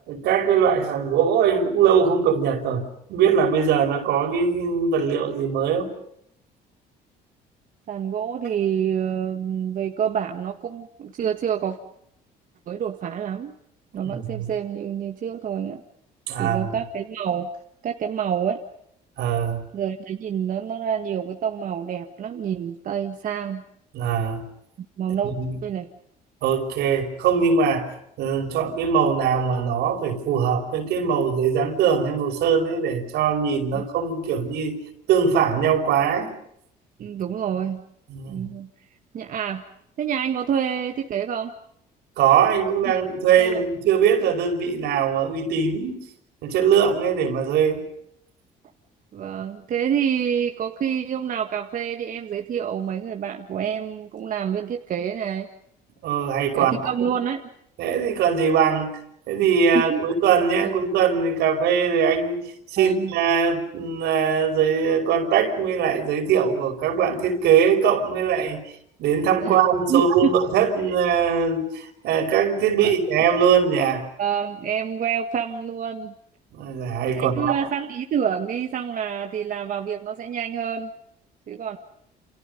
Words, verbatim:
Các cái loại thảm gỗ anh cũng lâu không cập nhật rồi, không biết là bây giờ nó có cái vật liệu gì mới không. Sàn gỗ thì ờ, về cơ bản nó cũng chưa chưa có mới đột phá lắm, nó vẫn xem xem như như trước thôi ạ. Chỉ có À, các cái màu các cái màu ấy, à, giờ em thấy nhìn nó nó ra nhiều cái tông màu đẹp lắm, nhìn tây sang, à. màu nâu tươi này. Ok, không nhưng mà ừ, chọn cái màu nào mà nó phải phù hợp với cái màu giấy dán tường hay màu sơn ấy để cho nhìn nó không kiểu như tương phản nhau quá ấy. Ừ, đúng rồi. Ừ. Đúng rồi. Nhà à thế nhà anh có thuê thiết kế không? Có, anh cũng đang thuê, chưa biết là đơn vị nào mà uy tín, chất lượng ấy để mà thuê. Vâng, thế thì có khi hôm nào cà phê thì em giới thiệu mấy người bạn của em cũng làm bên thiết kế này, Ờ, hay cả thi còn, công luôn đấy. thế thì còn gì bằng. Thế thì à, cuối tuần nhé, cuối tuần thì cà phê thì anh xin Vâng, à, à, giới contact với lại giới thiệu của các bạn thiết kế cộng với lại đến tham quan showroom nội thất, à, à, các thiết bị nhà em luôn nhỉ. vâng, em welcome luôn. Ôi giời, hay Anh còn cứ lắm. sẵn ý tưởng đi, xong là thì là vào việc nó sẽ nhanh hơn. Chứ còn